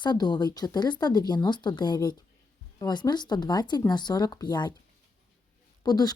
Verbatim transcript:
Садовий чотириста дев'яносто дев'ять. Розмір сто двадцять на сорок п'ять. Подушка